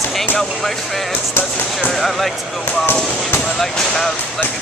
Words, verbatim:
hang out with my friends. That's for sure. I like to go out. You know, I like to have like a